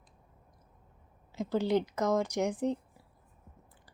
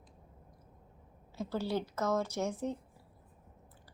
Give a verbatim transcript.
ఇప్పుడు lid cover చేసి